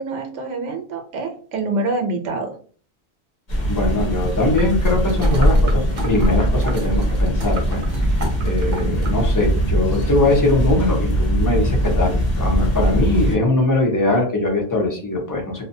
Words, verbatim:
uno de estos eventos es el número de invitados. Bueno, yo también creo que eso es una de las cosas, primeras cosas que tenemos que pensar. Eh, no sé, yo te voy a decir un número y tú me dices qué tal. Ah, para mí es un número ideal que yo había establecido, pues no sé